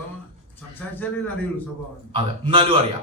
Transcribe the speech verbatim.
സംസാരിച്ചാലേ അറിയുള്ളൂ സ്വഭാവം. അതെ, എന്നാലും അറിയാം.